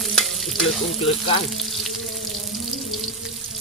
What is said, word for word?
Umklek-umklekan.